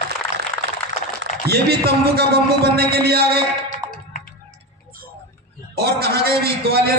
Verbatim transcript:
ये भी तंबू का बम्बू बनने के लिए आ गए। और कहाँ गए भी ग्वालियर